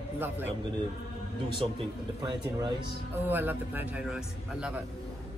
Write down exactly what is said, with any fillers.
Lovely. I'm going to do something, the plantain rice. Oh, I love the plantain rice. I love it.